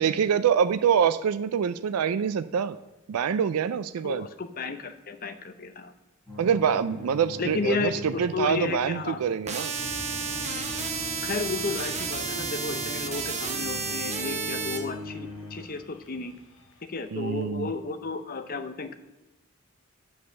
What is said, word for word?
देखेगा तो अभी तो ऑस्कर्स में तो विल स्मिथ आ ही नहीं सकता, बैंड हो गया ना उसके बाद। उसको बैन कर दिया, बैन कर दिया था। अगर मतलब स्क्रिप्टेड था तो बैन क्यों करेंगे ना। खैर वो तो ऐसी बात है ना, देखो इतने लोगों के सामने उसने एक या दो अच्छी अच्छी चीज तो थी नहीं, ठीक है, तो वो वो वो तो क्या बोलते हैं